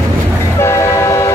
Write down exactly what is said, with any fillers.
(no speech)